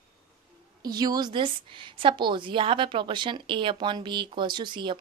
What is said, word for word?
use this. Suppose you have a proportion A upon B equals to C upon